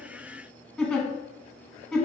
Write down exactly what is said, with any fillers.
(no speech)